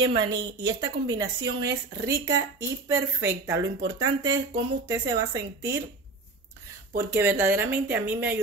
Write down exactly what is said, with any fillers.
maní, y esta combinación es rica y perfecta. Lo importante es cómo usted se va a sentir, porque verdaderamente a mí me ayuda.